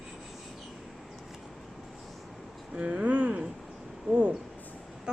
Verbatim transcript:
อืมอู้